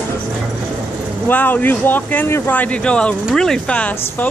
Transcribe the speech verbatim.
Wow, you walk in, you ride, you go out really fast, folks.